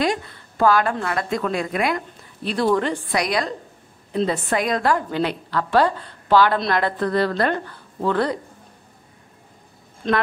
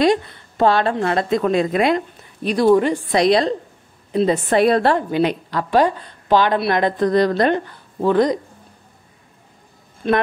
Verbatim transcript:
பாடம் நடத்தி கொண்டிருக்கிறேன். இது ஒரு செயல், இந்த செயல் தான் வினை. அப்போ பாடம் நடத்துதல் ஒரு